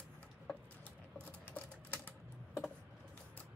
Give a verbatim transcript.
(no speech)